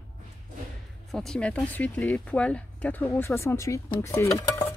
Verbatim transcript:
centimètres. Ensuite les poils, quatre euros soixante-huit, donc c'est